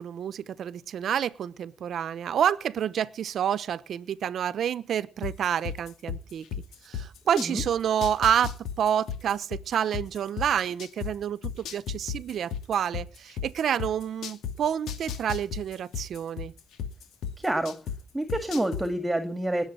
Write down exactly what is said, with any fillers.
musica tradizionale e contemporanea o anche progetti social che invitano a reinterpretare canti antichi. Poi ci Mhm. sono app, podcast e challenge online che rendono tutto più accessibile e attuale e creano un ponte tra le generazioni. Chiaro, mi piace molto l'idea di unire